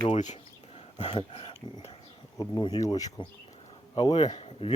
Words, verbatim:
одну гілочку. Але він